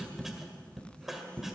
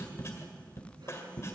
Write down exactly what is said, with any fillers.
(no speech)